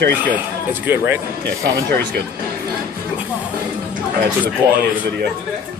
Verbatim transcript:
Commentary's good. It's good, right? Yeah, commentary's good. Alright, so the quality of the video.